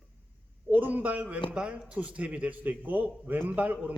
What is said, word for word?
오른발 왼발 투 스텝이 될 수도 있고 왼발 오른발